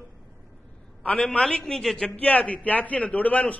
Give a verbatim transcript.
અને માલિકની જે જગ્યા હતી ત્યાંથી દોડવાનું